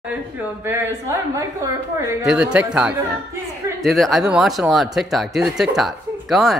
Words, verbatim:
I feel embarrassed. Why am Michael recording? Do the TikTok. Do the. I've been watching a lot of TikTok. Do the TikTok. Go on.